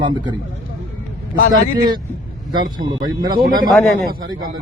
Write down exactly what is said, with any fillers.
ਬੰਦ ਕਰੀ। ਇਸ ਕਰਕੇ ਗੱਲ ਸੁਣ ਲਓ ਬਾਈ, ਮੇਰਾ ਥੋੜਾ ਸਾਰੀ ਗੱਲ